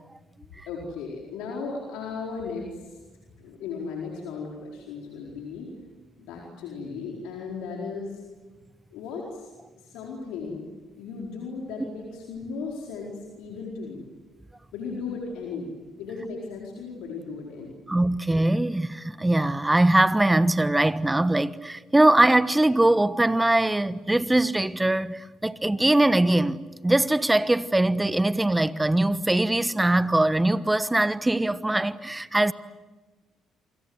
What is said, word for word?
Okay, now our next, you know, my next round of questions will be back to Lily, and that is, what's something you do that makes no sense even to you, but you do it anyway? It doesn't make sense to you, but you do it anyway. Okay, yeah, I have my answer right now. Like, you know, I actually go open my refrigerator like again and again just to check if anything, anything like a new fairy snack or a new personality of mine has